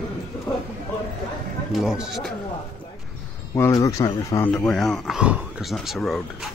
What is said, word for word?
Lost. Well, it looks like we found a way out, because that's a road.